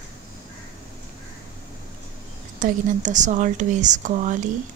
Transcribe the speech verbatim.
తగినంత సాల్ట్ వేసుకోవాలి.